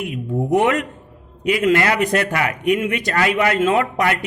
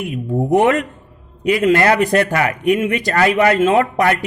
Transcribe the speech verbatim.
भूगोल एक नया विषय था इन विच आई वॉज नॉट पार्टी